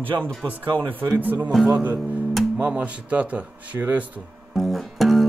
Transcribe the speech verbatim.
Geam după scaune ferit să nu mă vadă mama și tata și restul.